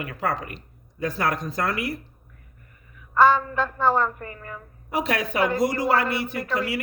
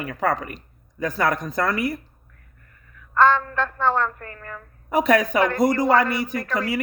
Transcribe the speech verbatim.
on your property. That's not a concern to you? Um, that's not what I'm saying, ma'am. Okay, so who do I need to communicate?